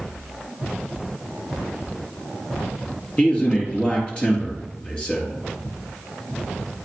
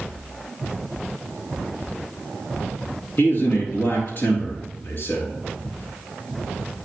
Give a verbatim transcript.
He is in a black temper, they said.